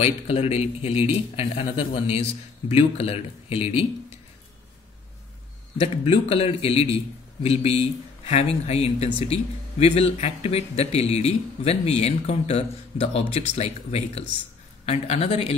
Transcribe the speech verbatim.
white colored L E D and another one is blue colored L E D. That blue colored L E D will be having high intensity. We will activate that L E D when we encounter the objects like vehicles. And another L E D